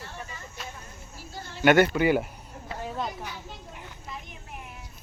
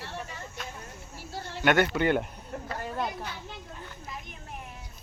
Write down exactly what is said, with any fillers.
என்னது புரியல?